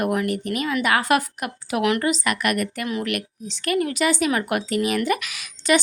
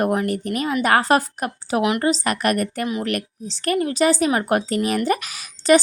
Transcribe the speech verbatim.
ತೊಗೊಂಡಿದ್ದೀನಿ. ಒಂದು half half cup ತೊಗೊಂಡ್ರು ಸಾಕಾಗುತ್ತೆ ಮೂರು ಲೆಗ್ ಪೀಸ್ಗೆ. ನೀವು ಜಾಸ್ತಿ ಮಾಡ್ಕೊತೀನಿ ಅಂದರೆ ಜಸ್ಟ್